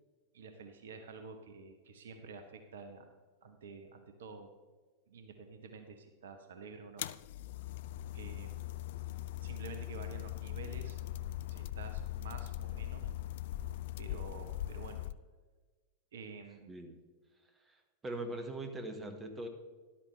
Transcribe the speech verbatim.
y la felicidad es algo que, que siempre afecta ante, ante todo, independientemente de si estás alegre o no. Eh, simplemente que varían los niveles, si estás más o menos, pero, pero bueno. Eh, Sí. Pero me parece muy interesante todo